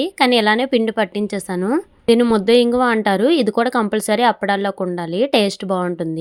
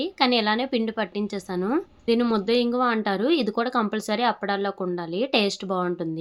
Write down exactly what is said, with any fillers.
కానీ ఇలానే పిండి పట్టించేసాను. దీన్ని ముద్ద ఇంగువ అంటారు. ఇది కూడా కంపల్సరీ అప్పడాల్లోకి ఉండాలి, టేస్ట్ బాగుంటుంది.